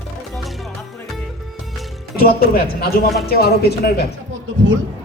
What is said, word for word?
চুয়াত্তর ব্যাচ, নাজু মামার চেয়ে আরো পেছনের ব্যাচ। পদ্ম ফুল